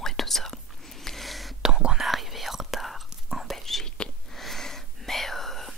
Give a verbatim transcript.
et tout ça. Donc on est arrivé en retard en Belgique, mais euh,